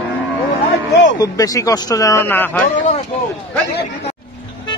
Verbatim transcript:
খুব বেশি কষ্ট যেন না হয়।